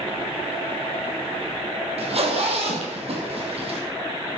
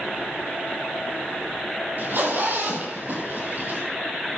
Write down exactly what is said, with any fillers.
(no speech)